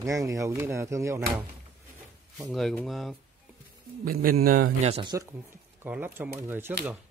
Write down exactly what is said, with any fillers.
Ngang thì hầu như là thương hiệu nào mọi người cũng bên bên nhà sản xuất cũng có lắp cho mọi người trước rồi.